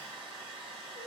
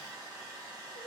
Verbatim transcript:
(no speech)